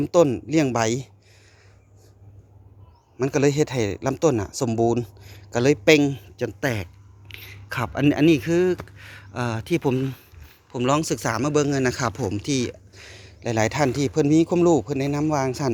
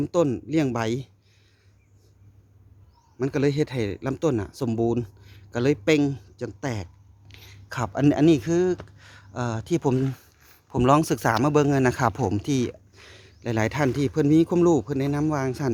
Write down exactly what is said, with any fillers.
ต้นเลี้ยงใบมันก็เลยเฮ็ดให้ลำต้นอ่ะสมบูรณ์ก็เลยเป่งจนแตกครับอันอันนี้คือเอ่อที่ผมผมลองศึกษามาเบิ่งกันนะครับผมที่หลายๆท่านที่เพิ่นมีความรู้เพิ่นแนะนำวางสั่น